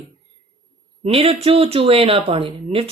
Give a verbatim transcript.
निरचू चूए ना पानी ने